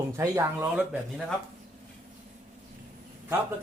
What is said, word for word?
ผมใช้ยางล้อรถแบบนี้นะครับครับ